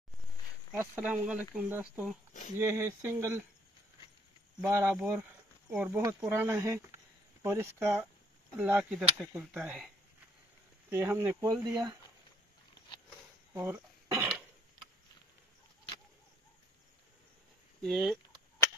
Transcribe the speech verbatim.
अस्सलाम वालेकुम दोस्तों, ये है सिंगल बारह बोर और बहुत पुराना है और इसका लॉक इधर से खुलता है। तो ये हमने खोल दिया और ये